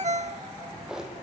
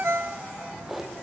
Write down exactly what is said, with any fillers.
(no speech)